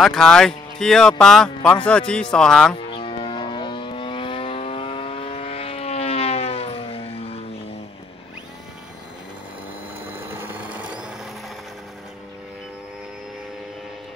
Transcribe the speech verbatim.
阿凯 T 二八黄色机首航。